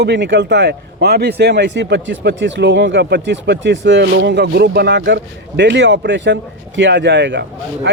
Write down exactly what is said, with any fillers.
भी निकलता है वहाँ भी सेम ऐसी पच्चीस पच्चीस लोगों का पच्चीस पच्चीस लोगों का ग्रुप बनाकर डेली ऑपरेशन किया जाएगा।